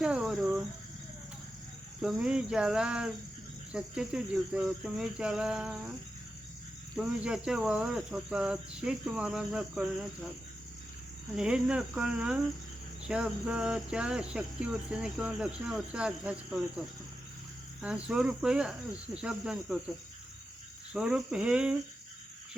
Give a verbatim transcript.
ಅವರು तुम्ही ज्याला सत्यते दिलं, तुम्ही ज्याला तुम्ही ज्याच्या वावरत होतात हे तुम्हाला न कळण्यात आलं आणि हे न कळणं शब्दाच्या शक्तीवरतीने किंवा लक्षणावरचा अभ्यास कळत असतो आणि स्वरूपही शब्दांनी कळतं. स्वरूप हे